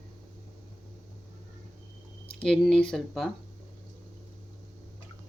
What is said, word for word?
ಎಣ್ಣೆ ಸ್ವಲ್ಪ,